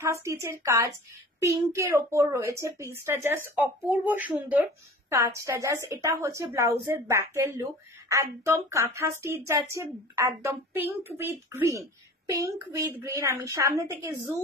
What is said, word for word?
কাঁথা স্টিচের কাজ পিঙ্কের ওপর রয়েছে। পিসটা জাস্ট অপূর্ব সুন্দর, কাজটা জাস্ট। এটা হচ্ছে ব্লাউজের ব্যাকের লুক, একদম কাঁথা স্টিচ যাচ্ছে, একদম pink with green, pink with green. আমি সামনে থেকে জুম